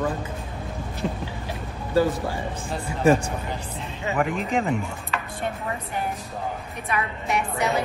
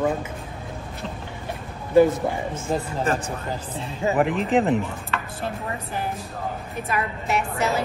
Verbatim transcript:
Those vibes. Those vibes. What are you giving me? Chambourcin. It's our best-selling